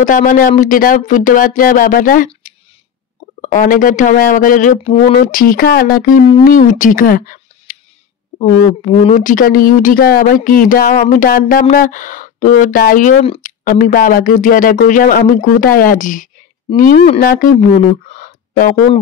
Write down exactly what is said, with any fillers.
তার মানে আমি যেটা বুঝতে পারছি না ব্যাপারটা, অনেকের সবাই আমাকে পুরনো টিকা নাকি নিউ টিকা, ও পুরনো টিকা নিউ টিকা আবার কি দাও আমি জানতাম না। তো তাই আমি বাবাকে জিজ্ঞাসা করলাম আমি কোথায় আছি, নিউ নাকি পুরনো। তখন